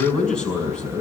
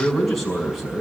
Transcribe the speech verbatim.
Religious orders.